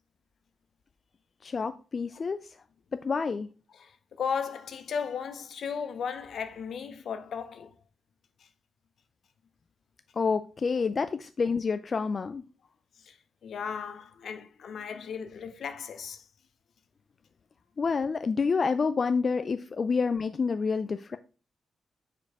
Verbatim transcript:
Chalk pieces? But why? Because a teacher once threw one at me for talking. Okay, that explains your trauma. Yeah, and my real reflexes. Well, do you ever wonder if we are making a real difference?